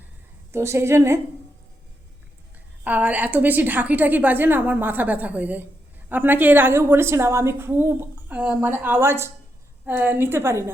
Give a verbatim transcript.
তো সেই জন্যে আর এত বেশি ঢাকি ঢাকি বাজে না, আমার মাথা ব্যথা হয়ে যায়। আপনাকে এর আগেও বলেছিলাম আমি খুব মানে আওয়াজ নিতে পারি না।